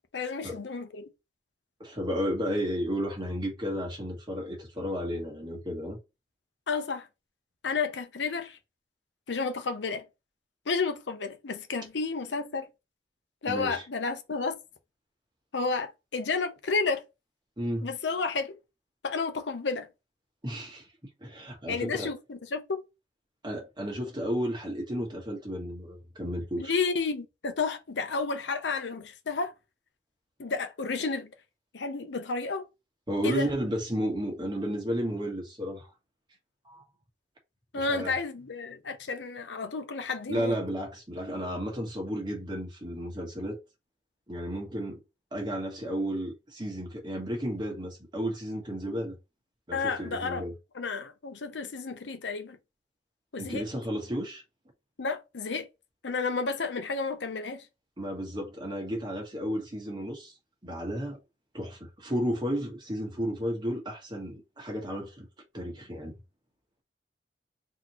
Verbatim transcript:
لازم يشدهم فيه. فبقى بقى يقولوا احنا هنجيب كذا عشان نتفرج تتفرجوا علينا يعني وكده ها؟ اه صح. انا كثريلر مش متقبلة، مش متقبلة. بس كان في مسلسل اللي هو ماشي. ذا لاست اوف اس، هو الجانب ثريلر امم. بس هو حلو، فانا متقبلة. على يعني ده فكرة، شوف انت شفته. انا أنا شفت اول حلقتين واتقفلت منه ما كملتوش. ليه؟ ده تحفة، ده اول حلقة انا لما شفتها ده اوريجينال يعني بطريقة. هو ايه ده؟ اوريجينال بس مو... مو... انا بالنسبة لي ممل الصراحة. مش اه انت عارف. عايز اكشن على طول، كل حد لا لا، يموت. بالعكس بالعكس، انا عامة صبور جدا في المسلسلات. يعني ممكن اجي على نفسي اول سيزون ك... يعني بريكنج باد مثلا اول سيزون كان زبالة. لو شفت اه ده بريكنج قرف. باد. انا وصلت لسيزون ثلاثة تقريبا انت لسه ما وزهقت. خلصتيوش؟ لا زهقت، انا لما بزهق من حاجة ما بكملهاش. ما بالظبط، انا جيت على نفسي اول سيزون ونص بعدها تحفة. فور وفايف، سيزون فور وفايف دول احسن حاجة اتعملت في في التاريخ يعني.